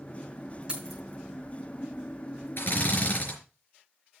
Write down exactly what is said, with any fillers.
(no speech)